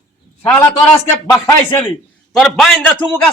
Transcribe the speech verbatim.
শালা তোর আজকে বাখাইছি আমি তোর বাইন্দা থুমুকা